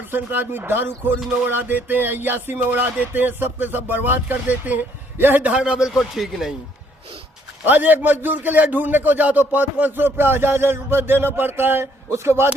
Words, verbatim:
Percent आदमी दारूखोरी में उड़ा देते हैं, अय्यासी में उड़ा देते हैं, सब के सब बर्बाद कर देते हैं। यह धारणा बिल्कुल ठीक नहीं। आज एक मजदूर के लिए ढूंढने को जाओ तो पाँच पाँच सौ रुपया हजार हजार रुपये देना पड़ता है। उसके बाद